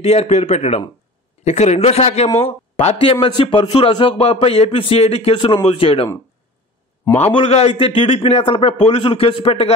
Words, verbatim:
కేటీఆర్ పేరు పెట్టడం. ఇక రెండో శాఖ ఏమో party MLC Parchur Ashok బాబుపై AP CID case నమోదు చేయడం. మామూలుగా అయితే టీడీపీ నేతలపై పోలీసులు కేసు పెట్టగా